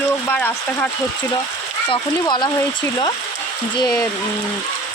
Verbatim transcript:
লোক বা রাস্তাঘাট হচ্ছিল তখনই বলা হয়েছিল যে